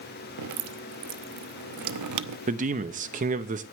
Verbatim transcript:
Bedemus, king of the